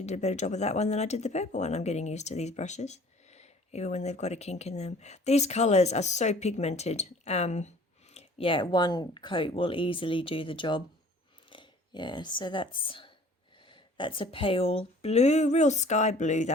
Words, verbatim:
did a better job of that one than I did the purple one. I'm getting used to these brushes, even when they've got a kink in them. These colours are so pigmented. Um, yeah, one coat will easily do the job. Yeah, so that's that's a pale blue, real sky blue. That